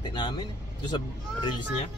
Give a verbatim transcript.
namin. Ito sa release niya.